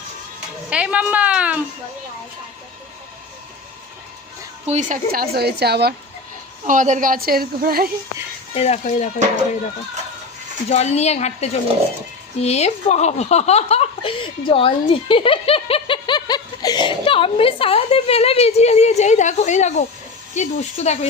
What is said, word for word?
এই মাম্মাম পুঁই শাক চাষ হয়েছে আবার আমাদের গাছের গোড়ায়। এই দেখো এই দেখো এই দেখো এই দেখো জল নিয়ে ঘাঁটতে চলে এসেছে। এ বাবা জল নিয়ে ঠাম্মি সারাতে ফেলে ভিজিয়ে দিয়েছে। এই দেখো এই দেখো কি দুষ্টু দেখো।